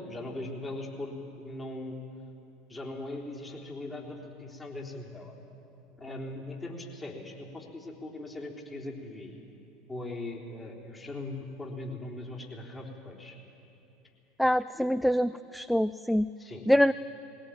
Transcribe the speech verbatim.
Já não vejo novelas porque não, já não é- existe a possibilidade da repetição dessa novela. Um, em termos de séries, eu posso dizer que a última série portuguesa que vi foi, uh, eu já não me recordo bem do nome, mas eu acho que era Rabo de Peixe. Ah, sim, muita gente gostou, sim. Sim, Deu na